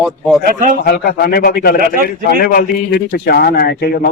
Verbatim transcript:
ਬਹੁਤ ਬਹੁਤ ਹਲਕਾ ਸਾਹਨੇਵਾਲ ਦੀ ਗੱਲ ਕਰਦੇ ਜਿਹੜੀ ਸਾਹਨੇਵਾਲ ਦੀ ਜਿਹੜੀ ਪਛਾਣ ਹੈ ਕਿ